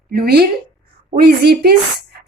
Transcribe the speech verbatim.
l'huile ou les épices